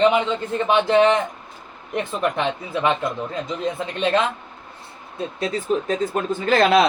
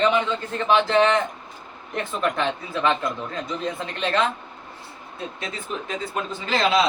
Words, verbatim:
मान लो किसी के पास जो है एक सौ कट्ठा है, तीन से भाग कर दो, जो भी आंसर निकलेगा तैतीस तैतीस पॉइंट कुछ निकलेगा ना,